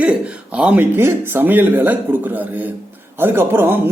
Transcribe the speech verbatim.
ஆமைக்கு சமையல் வேலை கொடுக்குறாரு. அதுக்கப்புறம்